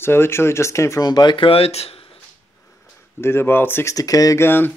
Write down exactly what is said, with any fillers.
So I literally just came from a bike ride, did about sixty K again.